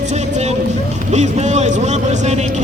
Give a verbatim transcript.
These boys representing